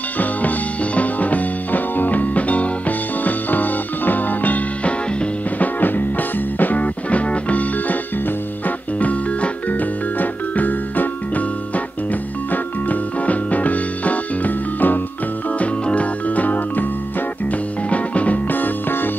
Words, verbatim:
(no speech)